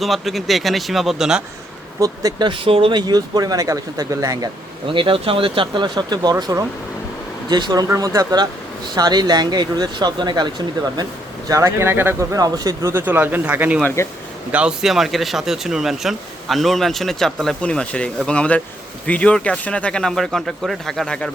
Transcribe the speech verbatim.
শুধুমাত্র কিন্তু এখানে সীমাবদ্ধ না, প্রত্যেকটা শোরুমে হিউজ পরিমাণে কালেকশন থাকবে লেহেঙ্গার। এবং এটা হচ্ছে আমাদের চারতলার সবচেয়ে বড় শোরুম, যে শোরুমটার মধ্যে আপনারা শাড়ি, লেহেঙ্গা, এই টুদের সব ধরনের কালেকশন নিতে পারবেন। যারা কেনাকাটা করবেন অবশ্যই দ্রুত চলে আসবেন ঢাকা নিউ মার্কেট, গাউসিয়া মার্কেটের সাথে হচ্ছে নূর ম্যানশন, আর নূর ম্যানশনের চারতলায় পূর্ণিমা শাড়ি। এবং আমাদের ভিডিওর ক্যাপশনে থাকা নাম্বারে কন্ট্যাক্ট করে ঢাকা ঢাকার